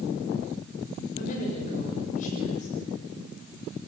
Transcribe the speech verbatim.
Angelina Nicole, She Danced.